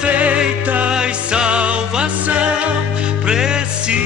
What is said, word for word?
Feita salvação, preciso.